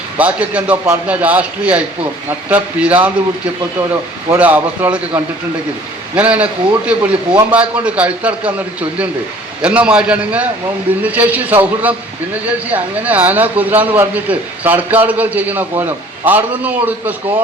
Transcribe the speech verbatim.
ബാക്കിയൊക്കെ എന്തോ പറഞ്ഞ രാഷ്ട്രീയമായിപ്പോൾ നട്ട പിരാന്ത് പിടിച്ചപ്പോഴത്തെ ഓരോ ഓരോ അവസ്ഥകളൊക്കെ കണ്ടിട്ടുണ്ടെങ്കിൽ ഇങ്ങനെ ഇങ്ങനെ കൂട്ടി പിടിച്ച് പൂവൻ ബാക്കൊണ്ട് കഴുത്തടക്കുക എന്നൊരു ചൊല്ലുണ്ട്. എന്ന മാറ്റാണെങ്കിൽ ഭിന്നശേഷി സൗഹൃദം ഭിന്നശേഷി അങ്ങനെ ആന കുതിര എന്ന് പറഞ്ഞിട്ട് സർക്കാരുകൾ ചെയ്യുന്ന കോലം അവിടെ നിന്നും ഇപ്പോൾ സ്കോ